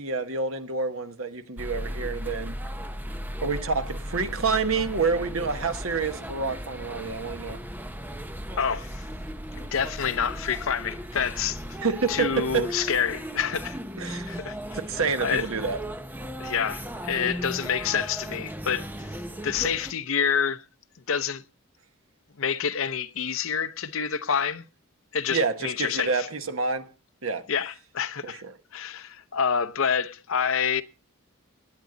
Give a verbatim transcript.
the uh, the old indoor ones that you can do over here, then are we talking free climbing? Where are we doing? How serious of a rock climbing are we? I want to know. Oh, definitely not free climbing. That's too scary. It's insane that people do that. Yeah, it doesn't make sense to me. But the safety gear doesn't make it any easier to do the climb. It just yeah, just gives you that peace of mind. Yeah. Yeah. For sure. uh, but I